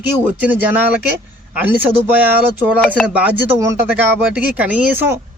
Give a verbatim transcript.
వచ్చిన జనాలకి అన్ని సదుపాయాలు చూడాల్సిన బాధ్యత ఉంటుంది కాబట్టి కనీసం